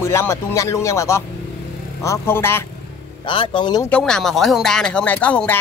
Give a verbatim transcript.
mười lăm mà tua nhanh luôn nha bà con. Đó, Honda. Đó, còn những chú nào mà hỏi Honda này, hôm nay có Honda